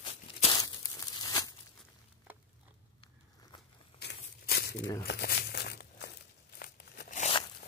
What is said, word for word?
See now.